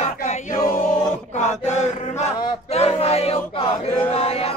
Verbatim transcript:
Jukka, törmä, törmä Jukka, hyvä ja